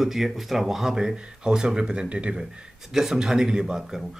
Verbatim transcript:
होती है उस तरह वहाँ पे हाउस ऑफ रिप्रेजेंटेटिव है। जस्ट समझाने के लिए बात करूँ,